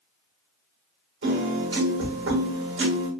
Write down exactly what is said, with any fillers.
(no speech)